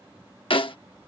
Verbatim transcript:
(no speech)